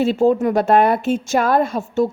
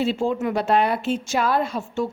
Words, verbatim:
report में बताया कि चार हफ्तों